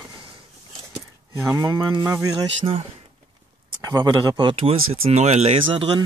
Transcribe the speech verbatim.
Hier haben wir meinen Navi-Rechner. Aber bei der Reparatur ist jetzt ein neuer Laser drin.